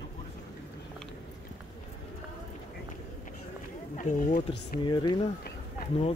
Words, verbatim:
По outro Smierina, много